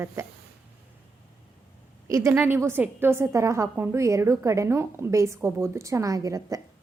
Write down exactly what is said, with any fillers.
ಬರುತ್ತೆ. ಇದನ್ನು ನೀವು ಸೆಟ್ ದೋಸೆ ಥರ ಹಾಕ್ಕೊಂಡು ಎರಡೂ ಕಡೆನೂ ಬೇಯಿಸ್ಕೋಬೋದು, ಚೆನ್ನಾಗಿರುತ್ತೆ.